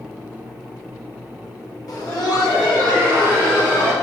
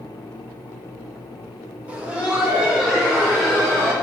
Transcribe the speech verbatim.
(no speech)